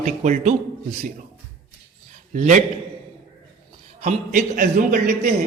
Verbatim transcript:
Equal to zero. Late हम एक assume कर लेते हैं